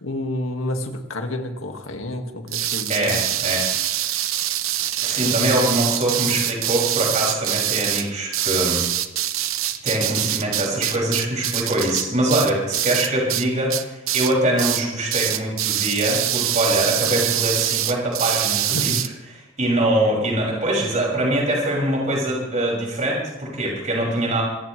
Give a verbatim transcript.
uma sobrecarga na corrente, não queria É, saber. é. Sim, também houve uma pessoa que me explicou, que por acaso também tem amigos que têm conhecimento dessas coisas, que me explicou isso. Mas olha, se queres que eu te diga, eu até não desgostei muito do dia, porque olha, acabei por ler cinquenta páginas do livro e não, e não. Pois, para mim até foi uma coisa uh, diferente, porquê? Porque eu não tinha nada